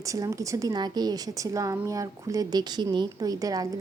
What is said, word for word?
ছিলাম কিছুদিন আগেই এসেছিল, আমি আর খুলে দেখিনি। তো ঈদের আগের